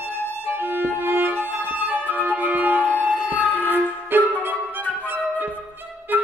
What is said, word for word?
(no speech)